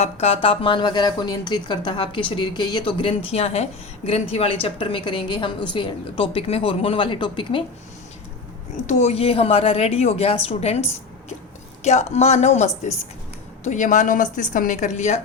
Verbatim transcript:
आपका तापमान वगैरह को नियंत्रित करता है आपके शरीर के। ये तो ग्रंथियां हैं, ग्रंथि वाले चैप्टर में करेंगे हम, उसी टॉपिक में, हार्मोन वाले टॉपिक में। तो ये हमारा रेडी हो गया स्टूडेंट्स, क्या मानव मस्तिष्क। तो ये मानव मस्तिष्क हमने कर लिया।